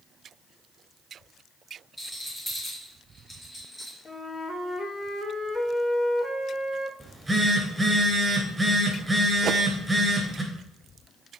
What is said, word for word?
(no speech)